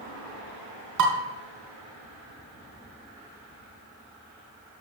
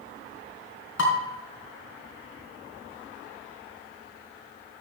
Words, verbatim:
(no speech)